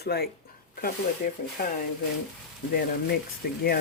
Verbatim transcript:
like a couple of different kinds and that are mixed together.